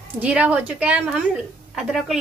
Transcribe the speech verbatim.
जीरा हो चुका है, हम अदरक को